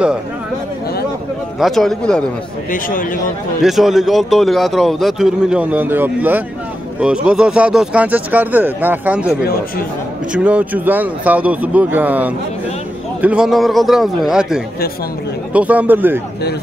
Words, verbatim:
Kaç oylik bularimiz? besh oylik, olti oylik. besh oylik, olti oylik atrofida to'rt milliondan deyaptilar. Xo'sh, bozor savdosi qancha chiqardi? Narx qancha bo'ldi? uch million uch yuz dan savdosi bo'lgan. Telefon nomeri qoldiramizmi? Ayting. to'qson birlik.